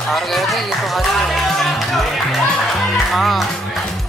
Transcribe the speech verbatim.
हार गए थे, ये तो हार ही गए। हाँ